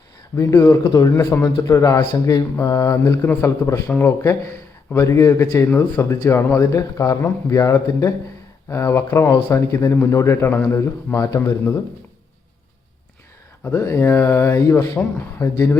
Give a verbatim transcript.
വീണ്ടും ഇവർക്ക് തൊഴിലിനെ സംബന്ധിച്ചിട്ടൊരു ആശങ്കയും നിൽക്കുന്ന സ്ഥലത്ത് പ്രശ്നങ്ങളൊക്കെ വരികയൊക്കെ ചെയ്യുന്നത് ശ്രദ്ധിച്ചു കാണും. അതിൻ്റെ കാരണം വ്യാഴത്തിൻ്റെ വക്രം അവസാനിക്കുന്നതിന് മുന്നോടിയായിട്ടാണ് അങ്ങനെ ഒരു മാറ്റം വരുന്നത്. അത് ഈ വർഷം ജനുവരി